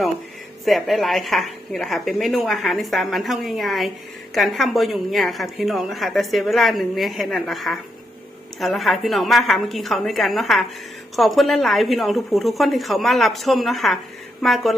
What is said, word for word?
แสบได้หลายค่ะนี่แหละค่ะเป็นเมนูอาหารอีสานมันเท่าง่ายๆการทำบ่ยุ่งยากค่ะพี่น้องนะคะแต่เสียเวลาหนึ่งเนี่ยแค่นั้นแหละค่ะเอาละค่ะพี่น้องมากค่ะมากินข้าวด้วยกันเนาะค่ะขอบคุณหลายๆพี่น้องทุกผู้ทุกคนที่เขามารับชมเนาะค่ะมากกด